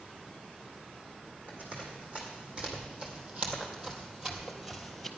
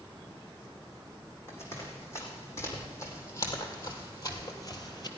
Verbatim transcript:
(no speech)